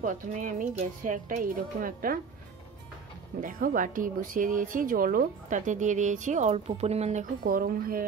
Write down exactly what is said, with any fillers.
প্রথমে আমি গ্যাসে একটা এরকম একটা দেখো বাটি বসিয়ে দিয়েছি, জলও তাতে দিয়ে দিয়েছি অল্প পরিমাণ, দেখো গরম হয়ে